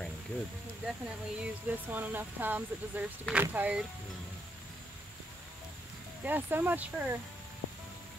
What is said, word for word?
Good. We've definitely used this one enough times. It deserves to be retired. Mm. Yeah, so much for